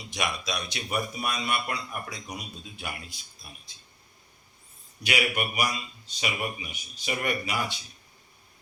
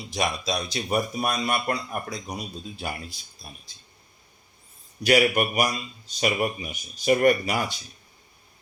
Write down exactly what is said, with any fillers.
જાણતા હોય છે, વર્તમાનમાં પણ આપણે ઘણું બધું જાણી શકતા નથી. જ્યારે ભગવાન સર્વજ્ઞ છે, સર્વજ્ઞા છે,